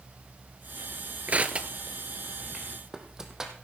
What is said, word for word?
(no speech)